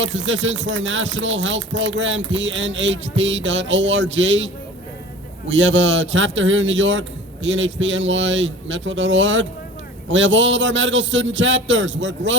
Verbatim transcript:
Physicians for a National Health Program, P N H P dot org. We have a chapter here in New York, P N H P N Y Metro dot org. And we have all of our medical student chapters. We're growing.